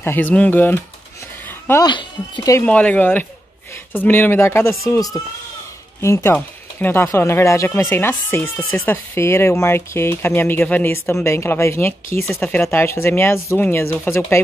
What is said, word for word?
Tá resmungando. Ah, fiquei mole agora. Essas meninas me dão cada susto. Então, como eu tava falando, na verdade, eu comecei na sexta. Sexta-feira eu marquei com a minha amiga Vanessa também, que ela vai vir aqui sexta-feira à tarde fazer minhas unhas. Eu vou fazer o pé e